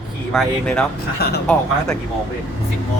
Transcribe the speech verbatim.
ขี่มาเองเลยเนาะออกมาตั้งแต่กี่โมงพี่สิบโมง